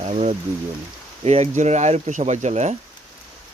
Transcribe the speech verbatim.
আমরা দুজন, এই একজনের আয়ের উপরে সবাই চলে। হ্যাঁ